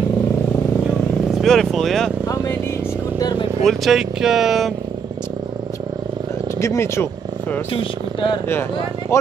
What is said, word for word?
It's beautiful, yeah? How many scooters, my friend? We'll take... Uh, give me two first. Two scooters? Yeah.